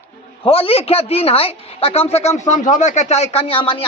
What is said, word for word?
होली के दिन है तो कम से कम समझावे के चाहिए कन्या मनिया